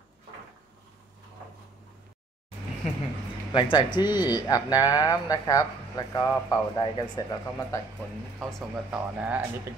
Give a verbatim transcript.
หลังจากที่อาบน้ำนะครับแล้วก็เป่าไดกันเสร็จแล้วก็มาตัดขนเข้าทรงกันต่อนะอันนี้เป็น